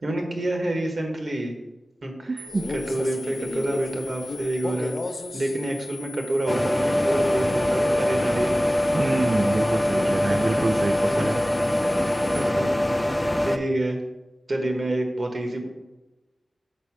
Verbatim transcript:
ये मैंने किया है रिसेंटली। बहुत कटोरे पे फंसी कटोरा हुई बेटा बाप से ही गोरा, ओकेनोसिस लेकिन एक्चुअल में कटोरा होता है, कटोरा थोड़ी ना होता है। अरे नहीं, हुँ, बिल्कुल सही कह रहे हैं, बिल्कुल सही पकड़ है। ठीक है, चलिए मैं एक बहुत ईज़ी